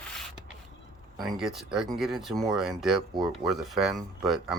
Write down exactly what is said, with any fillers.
I can get to, I can get into more in depth where, where the fan, but I'm